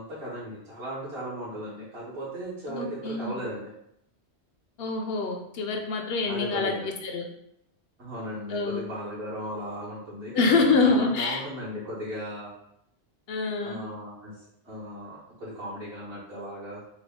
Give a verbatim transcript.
అంతా కథండి. చాలా అంటే చాలా బావుంటదండి. కాకపోతే చివరికి ఓకే. ఇద్దరు కలవలేరండి. ఓహో! చివరికి మాత్రం అదే ఎండింగ్ అలా కొద్దిగా చేసారు. అవునండి. కొద్దిగా ఓహ్! బాధాకరం అలాగుంటుంది. కాకపోతే సినిమా బావుంటుందండి. కొద్దిగా ఆ! ఆహ్, స్ ఆహ్, కొద్దిగా కామెడీగా అన్నట్టు అలాగా